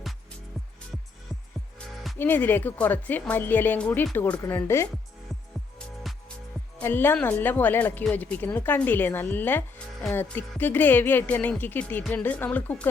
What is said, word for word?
ഇനി ഇതിലേക്ക് കുറച്ച് മല്ലിയിലയും കൂടി ഇട്ട് കൊടുക്കുന്നുണ്ട്. എല്ലാം നല്ലപോലെ ഇളക്കി യോജിപ്പിക്കുന്നുണ്ട്. കണ്ടില്ലേ, നല്ല തിക്ക് ഗ്രേവി ആയിട്ട് തന്നെ എനിക്ക് കിട്ടിയിട്ടുണ്ട്. നമ്മൾ കുക്കർ